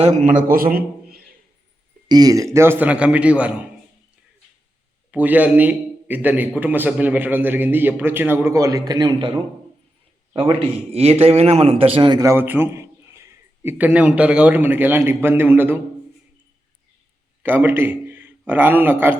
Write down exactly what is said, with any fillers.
మన కోసం ఈ దేవస్థాన కమిటీ వారు పూజారిని ఇద్దరిని కుటుంబ సభ్యులను పెట్టడం జరిగింది. ఎప్పుడొచ్చినా కూడా వాళ్ళు ఇక్కడనే ఉంటారు కాబట్టి ఏ టైం అయినా మనం దర్శనానికి రావచ్చు. ఇక్కడనే ఉంటారు కాబట్టి మనకి ఎలాంటి ఇబ్బంది ఉండదు. కాబట్టి రానున్న కార్తీక